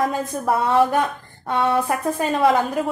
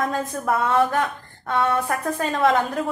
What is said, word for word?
channels బాగా success అయిన వాళ్ళందరూ